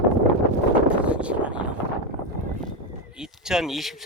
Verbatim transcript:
잠시만요. 이천이십삼